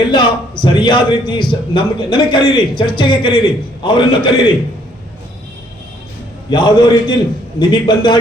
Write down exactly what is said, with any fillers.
ಎಲ್ಲ ಸರಿಯಾದ ರೀತಿ ನಮಗೆ ನಮಗೆ ಕರೀರಿ, ಚರ್ಚೆಗೆ ಕರೀರಿ, ಅವರನ್ನು ಕರೀರಿ. ಯಾವುದೋ ರೀತಿ ನಿಮಗೆ ಬಂದ